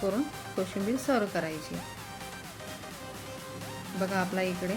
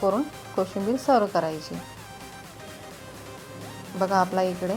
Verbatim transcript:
करून कोशिंबीर सर्व करायची. बघा आपला इकडे